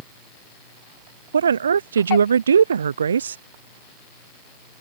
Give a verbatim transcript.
What on earth did you ever do to her, Grace?